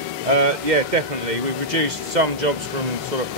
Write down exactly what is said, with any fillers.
Uh, yeah, definitely. We've reduced some jobs from sort of